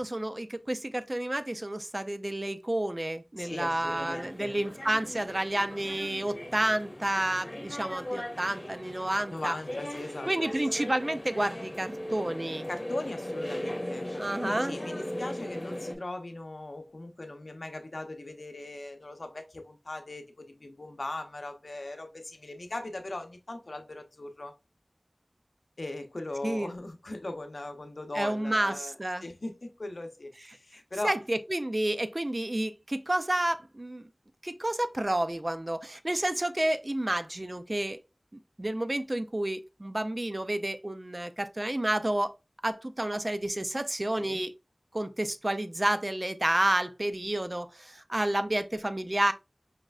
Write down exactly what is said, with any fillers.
Sono i c questi cartoni animati sono stati delle icone Sì, nella dell'infanzia tra gli anni ottanta, diciamo anni ottanta, anni novanta. novanta, sì, esatto. Quindi principalmente guardi i cartoni. Cartoni assolutamente. Ah-ah. Sì, mi dispiace che non si trovino o comunque non mi è mai capitato di vedere, non lo so, vecchie puntate tipo di Bim Bum Bam, robe robe simili. Mi capita però ogni tanto l'Albero Azzurro. E quello Sì. quello con con È Dodò, un il must. sì, quello sì. Però Senti e quindi e quindi i che cosa mhmm, che cosa provi quando nel senso che immagino che, mhmm, nel momento in cui un bambino vede un cartone animato ha tutta una serie di Sì. sensazioni contestualizzate all'età, al periodo, all'ambiente familia